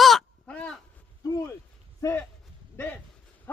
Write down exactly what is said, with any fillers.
하나, 둘, 셋, 넷.